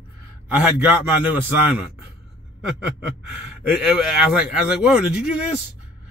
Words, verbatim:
I had got my new assignment. it, it, I was like, I was like, whoa, did you do this?